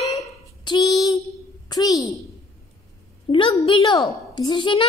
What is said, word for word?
tree, tree. Look below. This is enough.